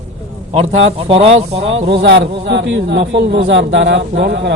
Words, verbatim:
অর্থাৎ ফরজ রোজার প্রতি নফল রোজার দ্বারা পূরণ করা